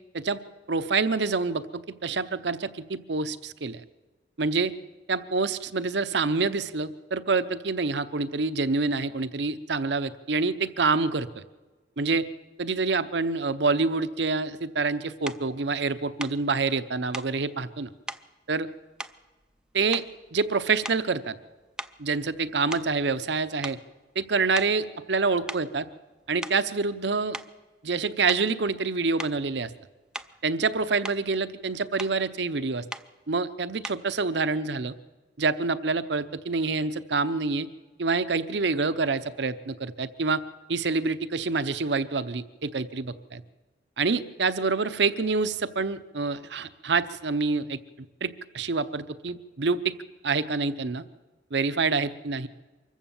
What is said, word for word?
त्याच्या प्रोफाईलमध्ये जाऊन बघतो, की तशा प्रकारच्या किती पोस्ट्स केल्या आहेत. म्हणजे त्या पोस्ट्समध्ये जर साम्य दिसलं, तर कळतं की नाही हा कोणीतरी जेन्युइन आहे, कोणीतरी चांगला व्यक्ती आणि ते काम करतोय. म्हणजे कधीतरी आपण अ, बॉलिवूडच्या सिताऱ्यांचे फोटो किंवा एअरपोर्टमधून बाहेर येताना वगैरे हे पाहतो ना, तर ते जे प्रोफेशनल करतात, ज्यांचं ते कामच आहे, व्यवसायच आहे, ते करणारे आपल्याला ओळखू येतात आणि त्याच विरुद्ध जे असे कॅज्युअली कोणीतरी व्हिडिओ बनवलेले असतात. त्यांच्या प्रोफाईलमध्ये गेलं, की त्यांच्या परिवाराचेही व्हिडिओ असतात. मग हे अगदी छोटंसं उदाहरण झालं, ज्यातून आपल्याला कळतं, की नाही हे यांचं काम नाहीये किंवा हे काहीतरी वेगळं करायचा प्रयत्न करतायत किंवा ही सेलिब्रिटी कशी माझ्याशी वाईट वागली, हे काहीतरी बघतायत. आणि त्याचबरोबर फेक न्यूजचं पण अ, हा हाच मी एक ट्रिक अशी वापरतो, की ब्लू टिक आहे का नाही त्यांना, व्हेरिफाईड आहेत की नाही.